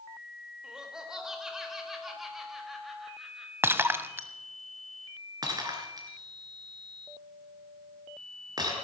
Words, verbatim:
(no speech)